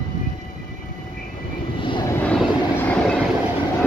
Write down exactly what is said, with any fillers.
(no speech)